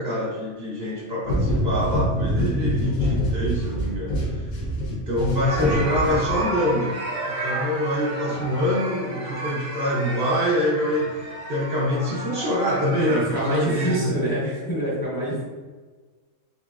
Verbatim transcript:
Cara, de de gente pra participar lá com ele, vinte e três, se eu não me engano. Então vai ser jogar vai só andando. Então aí o próximo ano, o que foi de trás não vai, aí vai, teoricamente, se funcionar também, né? Vai ficar mais difícil, né? Vai ficar mais